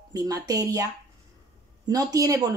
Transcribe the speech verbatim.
mi materia, no tiene voluntad.